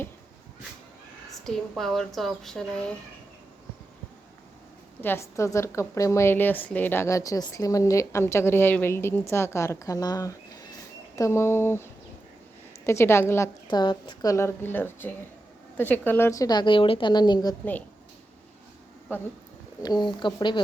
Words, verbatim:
Steam पॉवरचा option आहे. जास्त जर कपडे मैले असले, डागाचे असले, म्हणजे आमच्या घरी आहे वेल्डिंगचा कारखाना, तर मग त्याचे डाग लागतात कलर गिलरचे. तसे कलरचे डाग एवढे त्यांना निघत नाही, पण कपडे